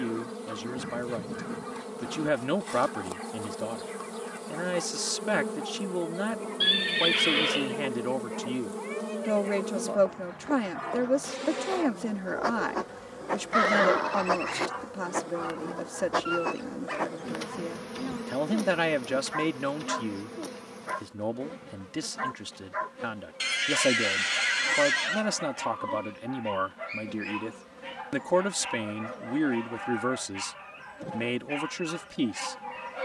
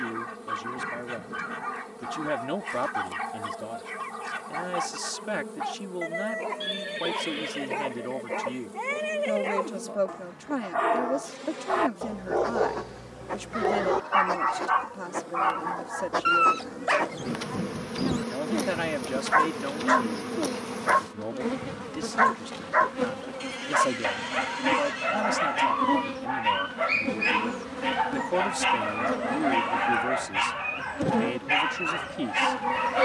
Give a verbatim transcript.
you as yours by right, that you have no property in his daughter, and I suspect that she will not be quite so easily handed over to you. Though Rachel spoke no triumph, there was a triumph in her eye, which prevented almost the possibility of such yielding. Tell him that I have just made known to you his noble and disinterested conduct. Yes, I did. But let us not talk about it anymore, my dear Edith. The court of Spain, wooed with reverses, made overtures of peace,